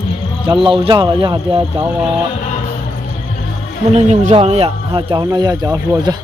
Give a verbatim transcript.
cháu lâu cho là cho hạt cháu mình nó nhung cho này ạ cháu này cháu ruột cho